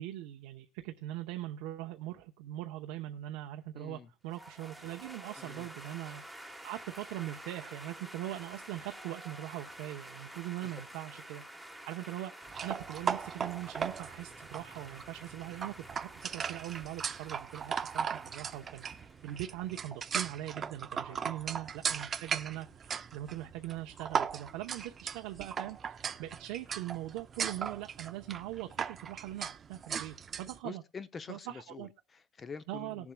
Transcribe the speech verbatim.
دي ال يعني فكرة إن أنا دايمًا را مرهق مرهق دايمًا وإن أنا عارف أنت اللي هو إمم. مرهق في الشغل وكده، دي بتأثّر برضه إن أنا قعدت فترة مرتاح، يعني عارف أنت اللي هو أنا أصلًا خدت وقت من الراحة وكفاية، يعني المفروض إن أنا ما ينفعش كده، عارف أنت اللي هو أنا كنت باقول لنفسي كده إن أنا مش هينفع أحس براحة وما ينفعش أحس براحة، لإن أنا كنت قعدت فترة كده أول من بعد التخرُّج وكده قعدت أستمتع بالراحة، وكان البيت عندي كان ضاغطين عليّا جدًا وكانوا شايفين إن أنا لأ، أنا محتاج إن أنا زي ما تقول محتاج إن أنا أشتغل وكده، فلمّا نزلت أشتغل بقى فاهم، بقيت شايف الموضوع كلّه إن هو لأ، أنا لازم أعوّض فترة الراحة اللي أنا قضيتها في البيت، فده بُص، غلط، أنت ده شخص صح مسؤول، غلط، خلّينا ده نكون غلط. م